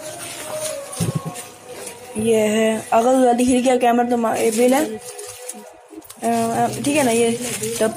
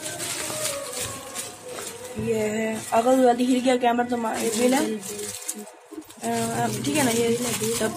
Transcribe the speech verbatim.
ये है, अगर जल्दी हिल गया कैमरा तो बिल है, ठीक है ना। ये तब